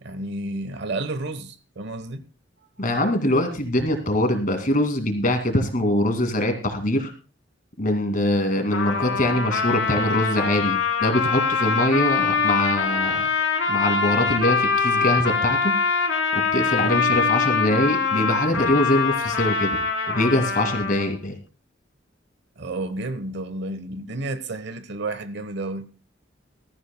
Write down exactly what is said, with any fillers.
يعني على الاقل الرز، فاهم قصدي؟ ما يا عم دلوقتي الدنيا اتطورت، بقى في رز بيتباع كده اسمه رز سريع التحضير، من من ماركات يعني مشهورة بتعمل رز عادي، ده بتحطه في المية مع مع البهارات اللي هي في الكيس جاهزة بتاعته، وبتقفل عليه مش عارف عشر دقايق، بيبقى حاجة تقريبا زي النص سوا كده، وبيجهز في عشر دقايق بقى. اه جامد ده والله، الدنيا اتسهلت للواحد جامد اوي.